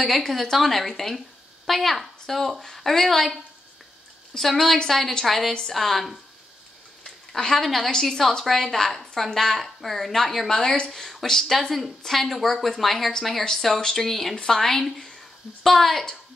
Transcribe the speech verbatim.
good because it's on everything. But yeah, so I really like, so I'm really excited to try this. Um, I have another sea salt spray that from that, or Not Your Mother's, which doesn't tend to work with my hair because my hair is so stringy and fine. But